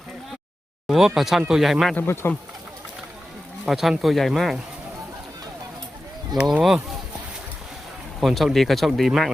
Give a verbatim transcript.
โอ้ปลาช่อนตัวใหญ่มากท่านผู้ชมปลาช่อนตัวใหญ่มากโอ้คนโชคดีก็โชคดีมาก